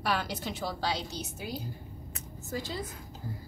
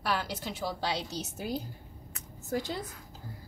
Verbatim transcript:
um, is controlled by these three switches.